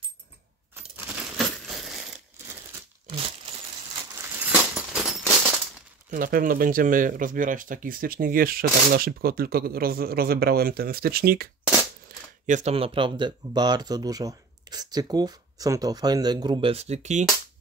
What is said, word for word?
Na pewno będziemy rozbierać taki stycznik jeszcze, tak na szybko tylko roz, rozebrałem ten stycznik. Jest tam naprawdę bardzo dużo styków, są to fajne, grube styki.